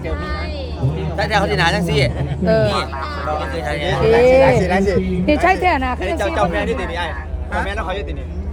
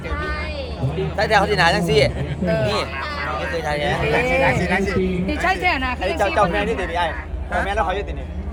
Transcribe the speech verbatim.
ถ้าแต่เขาสิหนาจังสินี่ไม่เคยใช่ไงที่ใช่แท้นะเจ้าเจ้าแม่ที่ติดนี่ไอ้เจ้าแม่แล้วเขาอยู่ติดนี่